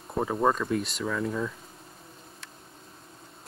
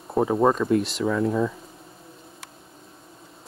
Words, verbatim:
court of worker bees surrounding her.